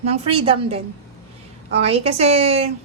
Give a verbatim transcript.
ng freedom din. Okay, kasi